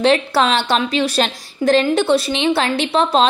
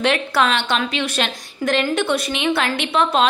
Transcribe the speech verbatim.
bed கம்ப்யூஷன் இந்த ரெண்டு கொஸ்டினையும் கண்டிப்பாக